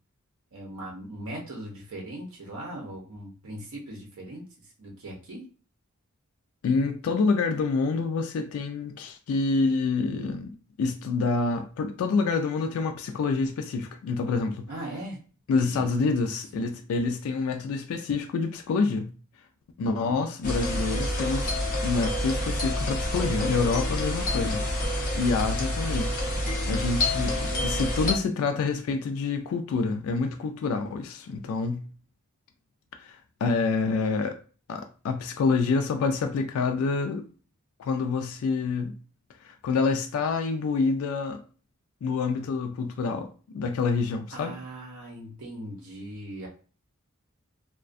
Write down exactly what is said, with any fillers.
É uma, um método diferente lá, algum princípios diferentes do que aqui? Em todo lugar do mundo você tem que estudar. Por todo lugar do mundo tem uma psicologia específica. Então, por exemplo, Ah, é? nos Estados Unidos, eles, eles têm um método específico de psicologia. Nós, brasileiros, temos um método específico para psicologia. Na Europa, a mesma coisa. E Ásia também. A gente, se tudo se trata a respeito de cultura. É muito cultural isso. Então, é, a, a psicologia só pode ser aplicada quando você, quando ela está imbuída no âmbito cultural daquela região, sabe? Ah, entendi.